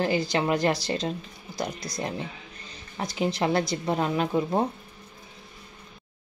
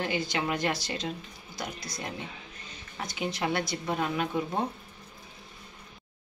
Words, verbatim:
এই চামড়া যে আছে এটা উতারতেছি আমি। আজকে ইনশাআল্লাহ জিব্বা রান্না করব।